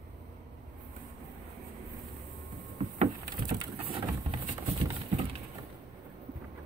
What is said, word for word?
(no speech)